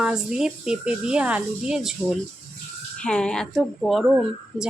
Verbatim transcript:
মাছ দিয়ে পেঁপে দিয়ে আলু দিয়ে ঝোল। হ্যাঁ, এত গরম